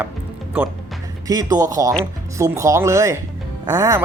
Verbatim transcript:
กดที่ตัวของสุ่มของเลยอ่า